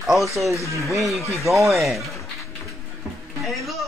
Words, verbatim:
Also, if you win, you keep going. Hey, look.